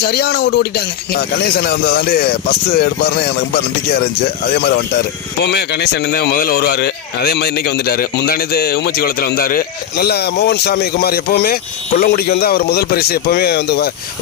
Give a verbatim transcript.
சரியான ஓட்டு ஓட்டிட்டாங்க. கணேசன் வந்து ஃபர்ஸ்ட் எடுப்பாருன்னு எனக்கு ரொம்ப நம்பிக்கையா இருந்துச்சு. அதே மாதிரி வந்துட்டாரு. எப்பவுமே கணேசன் தான் முதல்ல வருவாரு. அதே மாதிரி இன்னைக்கு வந்துட்டாரு. முந்தானது ஊமச்சி குளத்தில் வந்தாரு. நல்ல மோகன் சாமி குமார் எப்பவுமே கொல்லங்குடிக்கு வந்து அவர் முதல் பரிசு எப்பவுமே வந்து